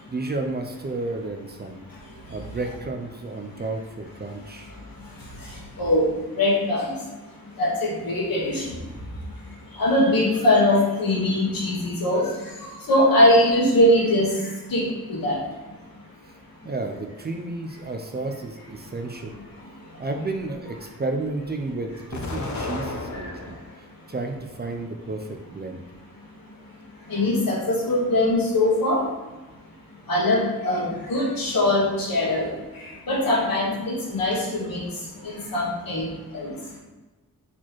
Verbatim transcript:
Dijon mustard and some uh, breadcrumbs on top for crunch. Oh, breadcrumbs. That's a great addition. I'm a big fan of creamy, cheesy sauce, so I usually just stick to that. Yeah, the creamy uh, sauce is essential. I've been experimenting with different cheeses lately, trying to find the perfect blend. Any successful blends so far? I love a good short cheddar, but sometimes it's nice to mix in something else.